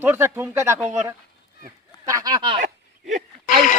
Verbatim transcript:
थोडसा ठुमका दाखव बरं.